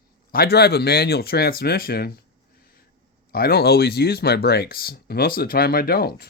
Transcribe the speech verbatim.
I drive a manual transmission. I don't always use my brakes. Most of the time I don't.